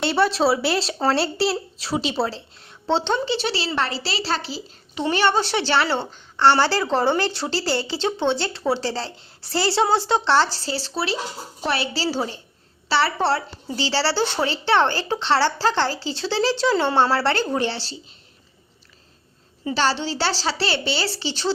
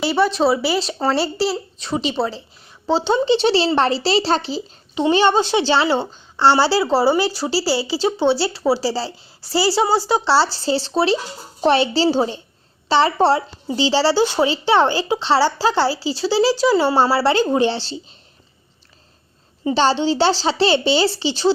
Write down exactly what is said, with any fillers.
এই বছর বেশ অনেক দিন ছুটি পড়ে। প্রথম কিছুদিন বাড়িতেই থাকি। তুমি অবশ্য জানো আমাদের গরমের ছুটিতে কিছু প্রজেক্ট করতে দেয়, সেই সমস্ত কাজ শেষ করি কয়েকদিন ধরে। তারপর দিদা দাদুর শরীরটাও একটু খারাপ থাকায় কিছুদিনের জন্য মামার বাড়ি ঘুরে আসি। দাদু দিদার সাথে বেশ কিছু